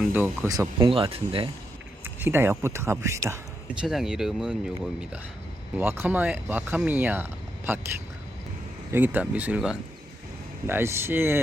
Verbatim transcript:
도 거기서 본 것 같은데. 히다역부터 가봅시다. 주차장 이름은 요거입니다. 와카마, 와카미야 파킹. 여기 있다, 미술관. 날씨에